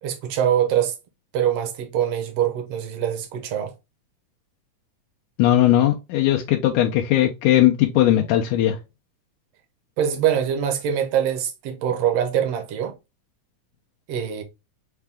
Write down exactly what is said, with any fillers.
He escuchado otras, pero más tipo Neige Borgut, no sé si las has escuchado. No, no, no. ¿Ellos qué tocan? ¿Qué, qué, qué tipo de metal sería? Pues bueno, ellos más que metal es tipo rock alternativo. eh,